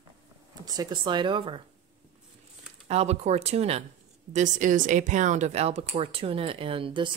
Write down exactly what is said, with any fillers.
Let's take a slide over. Albacore tuna. This is a pound of albacore tuna, and this